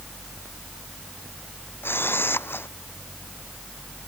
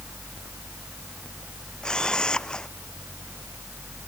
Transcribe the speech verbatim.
(no speech)